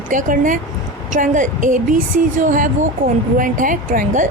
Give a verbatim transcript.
क्या करना है, ट्रायंगल ए बी सी जो है वो कॉन्ग्रुएंट है ट्रायंगल